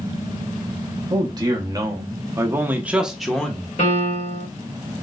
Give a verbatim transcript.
Oh dear no, I've only just joined.